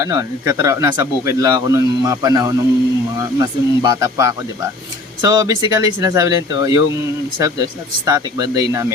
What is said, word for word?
Ano, nagkatra- nasa bukid lang ako nung mga panahon nung mga mas bata pa ako, di ba? So basically sinasabi lang to, yung self-test, not static ba day namin.